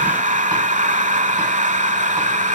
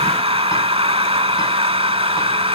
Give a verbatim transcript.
(no speech)